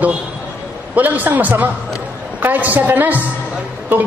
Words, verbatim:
Walang isang masama. Kahit si Satanas,